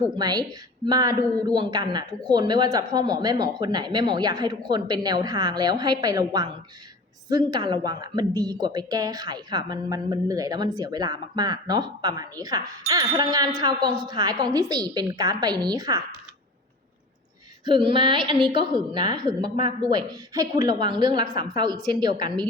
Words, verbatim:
ถูกไหมมาดูดวงกันน่ะทุกคนไม่ว่าจะพ่อหมอแม่หมอคนไหนแม่หมออยากให้ทุกคนเป็นแนวทางแล้วให้ไประวังซึ่งการระวังอ่ะมันดีกว่าไปแก้ไขค่ะมันมันมันเหนื่อยแล้วมันเสียเวลามากๆเนาะประมาณนี้ค่ะอ่ะพลังงานชาวกองสุดท้ายกองที่สี่เป็นการ์ดใบนี้ค่ะหึงไม้อันนี้ก็หึงนะหึงมากๆด้วยให้คุณระวังเรื่องรักสามเศร้าอีกเช่นเดียวกันมี